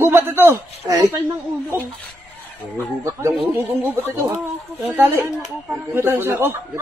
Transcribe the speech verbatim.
Gubat ito. Kapal ng ulo. Gubat daw. Gubat ito. Tali. May tayo siya ako.